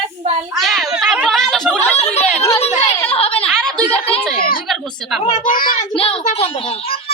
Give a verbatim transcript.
হবে না, আরে দুইবার করছে দুইবার করছে তারপর